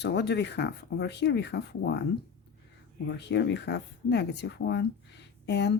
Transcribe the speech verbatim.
So what do we have? Over here we have one. Over here we have negative one. And